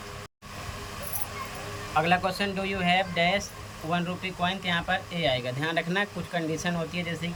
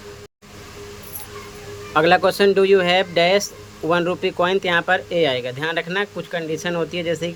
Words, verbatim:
अगला question, do you have dash one rupee coin, यहाँ पर ए आएगा। ध्यान रखना कुछ कंडीशन होती है, जैसे